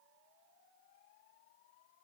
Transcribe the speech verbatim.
(no speech)